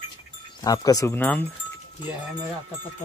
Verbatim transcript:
आपका शुभ नाम? यह है मेरा